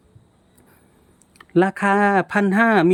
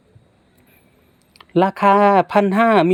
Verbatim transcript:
ราคา หนึ่งพันห้าร้อย